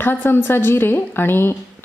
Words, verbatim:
मोठा चमचा जिरे आणि